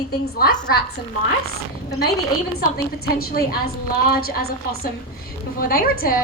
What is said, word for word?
things like rats and mice, but maybe even something potentially as large as a possum before they return.